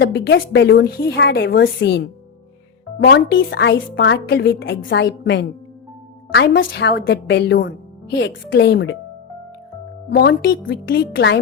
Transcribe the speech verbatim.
the biggest balloon he had ever seen. Monty's eyes sparkled with excitement. "I must have that balloon," he exclaimed. Monty quickly climbed